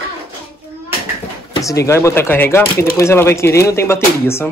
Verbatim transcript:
Desligar e botar carregar, porque depois ela vai querer e não tem bateria, sabe?